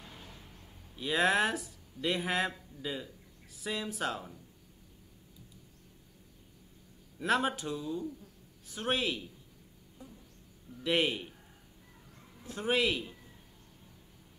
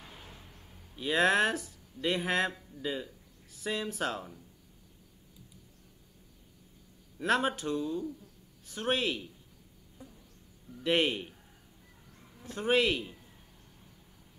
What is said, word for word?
Yes, they have the same sound. Number two, three. Day. Three.